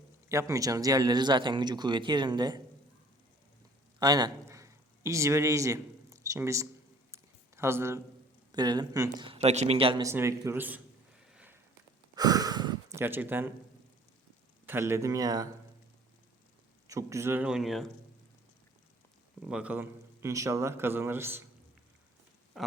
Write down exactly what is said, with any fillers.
yapmayacağım. Diğerleri zaten gücü kuvveti yerinde. Aynen. Easy böyle easy. Şimdi biz hazır verelim. Hı. Rakibin gelmesini bekliyoruz. Gerçekten terledim ya. Çok güzel oynuyor. Bakalım. İnşallah kazanırız.